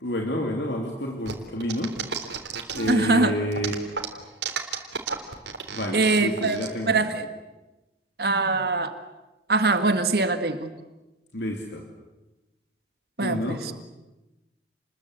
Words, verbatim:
Bueno, bueno, vamos por buen camino. Eh, vale, sí, Eh, sí, la tengo. espérate. Ah, ajá, bueno, sí, ya la tengo. Listo. Bueno, pues. Uno,